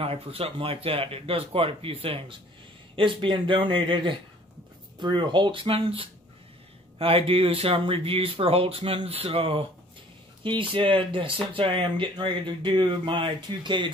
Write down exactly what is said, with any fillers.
for something like that. It does quite a few things. It's being donated through Holtzman's. I do some reviews for Holtzman, so he said since I am getting ready to do my two K